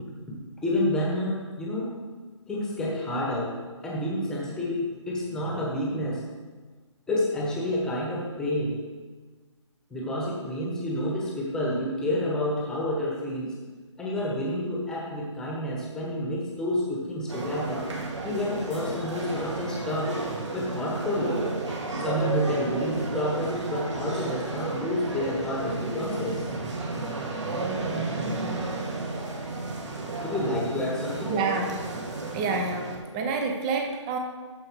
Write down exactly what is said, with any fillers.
Even when, uh, you know, things get harder, and being sensitive, it's not a weakness, it's actually a kind of brave, because it means you notice people, you care about how other feels, and you are willing to act with kindness. When you mix those two things together, you get a person who is not just tough but thoughtful, someone who can deal with problems but also does not lose their heart in the process. Would you like to add something? Yeah, yeah, yeah. When I reflect on